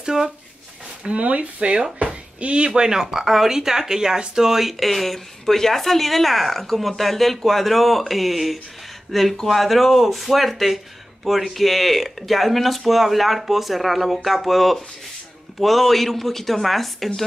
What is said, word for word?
Estuvo muy feo. Y bueno, ahorita que ya estoy, eh, pues ya salí de la, como tal, del cuadro, eh, del cuadro fuerte, porque ya al menos puedo hablar, puedo cerrar la boca, puedo, puedo oír un poquito más. Entonces